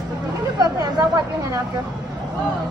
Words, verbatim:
You can do both hands. I'll wipe your hand after.